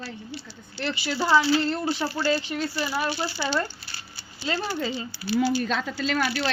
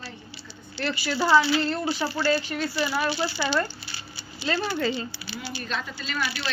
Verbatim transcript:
एकशे दहा आणि एवढूशा पुढे एकशे वीस ना कसं काय होय लय महाग आहे ही मग आता तर लय महाग